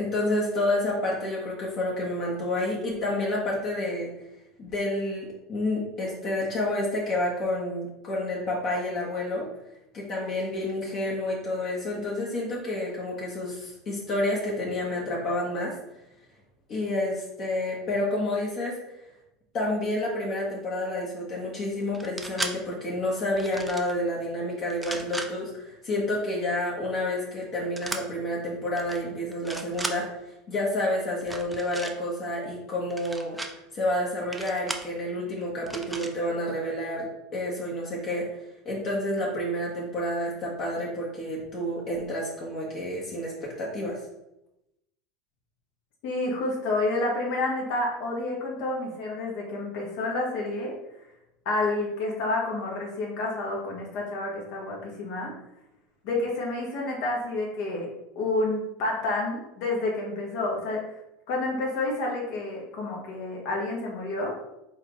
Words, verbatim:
Entonces toda esa parte yo creo que fue lo que me mantuvo ahí y también la parte de, del, este, del chavo este que va con, con el papá y el abuelo, que también bien ingenuo y todo eso. Entonces siento que como que sus historias que tenía me atrapaban más. Y este, pero como dices, también la primera temporada la disfruté muchísimo precisamente porque no sabía nada de la dinámica de White Lotus. Siento que ya una vez que terminas la primera temporada y empiezas la segunda, ya sabes hacia dónde va la cosa y cómo se va a desarrollar y que en el último capítulo te van a revelar eso y no sé qué. Entonces la primera temporada está padre porque tú entras como que sin expectativas. Sí, justo. Y de la primera neta odié con todo mi ser desde que empezó la serie al que estaba como recién casado con esta chava que está guapísima, de que se me hizo neta así de que un patán desde que empezó. O sea, cuando empezó y sale que como que alguien se murió,